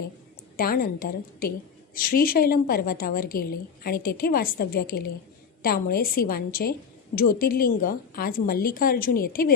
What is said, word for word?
त्यानंतर ते श्रीशैलम पर्वतावर गेले आणि तेथे वास्तव्य केले. त्यामुळे शिवांचे ज्योतिर्लिंग आज मल्लिकार्जुन येथे